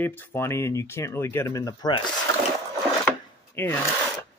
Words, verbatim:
shaped funny and you can't really get them in the press. And